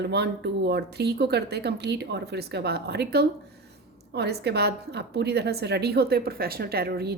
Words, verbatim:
one two और three को करते कंप्लीट, और फिर इसके बाद ऑरिकल, और इसके बाद आप पूरी तरह से रेडी होते प्रोफेशनल टैरो रीड